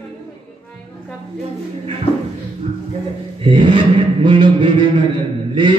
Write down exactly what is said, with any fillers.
Eh, belum bagaimana?